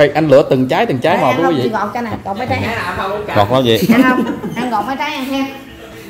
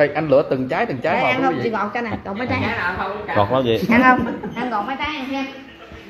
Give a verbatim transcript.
Anh lựa từng trái từng trái một quý vị. Ngọt cho nè, gọt mấy trái. Ngọt quá gì? Ăn không? Ăn gọt mấy trái ăn ha.